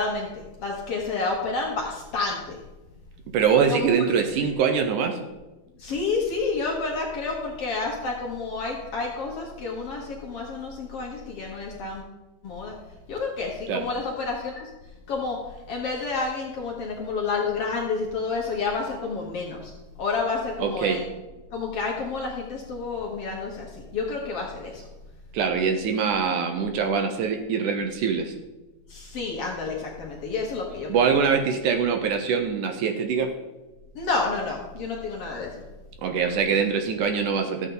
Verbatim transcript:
Las que se operan bastante. Pero vos decís que dentro de cinco años nomás. Sí, sí, yo en verdad creo porque hasta como hay, hay cosas que uno hace como hace unos cinco años que ya no están moda. Yo creo que sí, claro. Como las operaciones, como en vez de alguien como tener como los labios grandes y todo eso, ya va a ser como menos. Ahora va a ser como, okay. el, como que hay como la gente estuvo mirándose así. Yo creo que va a ser eso. Claro, y encima muchas van a ser irreversibles. Sí, ándale, exactamente. Y eso es lo que yo ¿Vos creo. alguna vez te hiciste alguna operación así estética? No, no, no. Yo no tengo nada de eso. Ok, o sea que dentro de cinco años no vas a tener.